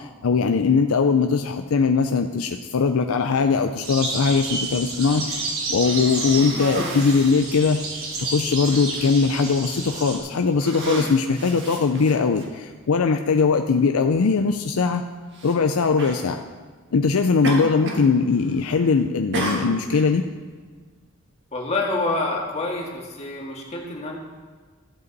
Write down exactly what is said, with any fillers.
أو يعني إن أنت أول ما تصحى تعمل مثلًا تش تتفرّج لك على حاجة أو تشتغل في حاجة في الذكاء الاصطناعي، و وأنت تيجي بالليل كده تخش برضه تكمّل حاجة بسيطة خالص، حاجة بسيطة خالص مش محتاجة طاقة كبيرة أوي، ولا محتاجة وقت كبير أوي، هي نُص ساعة، ربع ساعة وربع ساعة. أنت شايف إن الموضوع ده ممكن ي يحل ال ال المشكلة دي؟ والله هو كويس، بس مشكلتي إن أنا